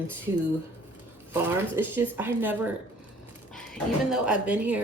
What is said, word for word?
to farms. It's just, I never, even though I've been here